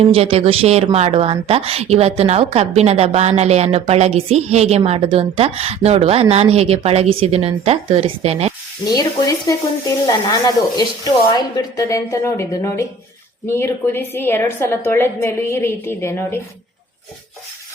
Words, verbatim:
ನಿಮ್ಮ ಜೊತೆಗೂ ಶೇರ್ ಮಾಡುವ ಅಂತ ಇವತ್ತು ನಾವು ಕಬ್ಬಿಣದ ಬಾಣಲೆಯನ್ನು ಪಳಗಿಸಿ ಹೇಗೆ ಮಾಡೋದು ಅಂತ ನೋಡುವ. ನಾನು ಹೇಗೆ ಪಳಗಿಸಿದನು ಅಂತ ತೋರಿಸ್ತೇನೆ. ನೀರು ಕುದಿಸ್ಬೇಕು ಅಂತಿಲ್ಲ, ನಾನದು ಎಷ್ಟು ಆಯಿಲ್ ಬಿಡ್ತದೆ ಅಂತ ನೋಡಿದ್ದು. ನೋಡಿ, ನೀರು ಕುದಿಸಿ ಎರಡು ಸಲ ತೊಳೆದ ಮೇಲೂ ಈ ರೀತಿ ಇದೆ ನೋಡಿ.